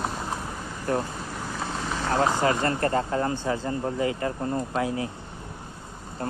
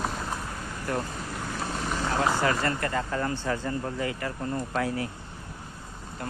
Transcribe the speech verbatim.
তো আবার সার্জনকে ডাকালাম, সার্জন বললো এটার কোনো উপায় নেই,